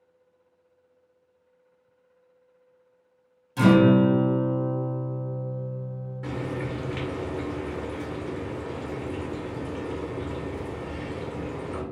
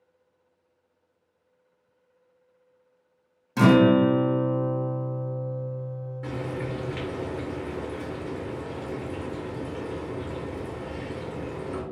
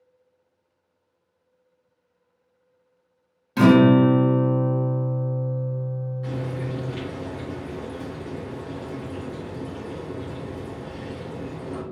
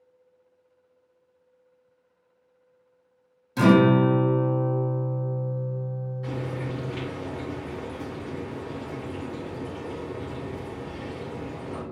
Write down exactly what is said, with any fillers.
(no speech)